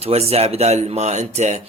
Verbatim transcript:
توزع بدال ما أنت